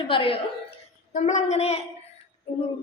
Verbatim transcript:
പറയൂ നമ്മളങ്ങനെ